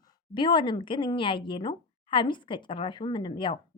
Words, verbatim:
ቢሆንም ግን እኛ ያየነው ሀሚ እስከጭራሹ ምንም ያው